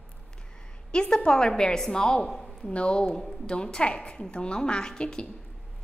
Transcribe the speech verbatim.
Is the polar bear small? No, don't check. Então não marque aqui.